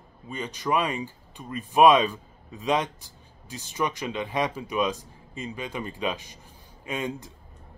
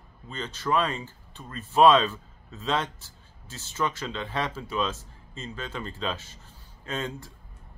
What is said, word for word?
we are trying to revive that destruction that happened to us in Beit HaMikdash. And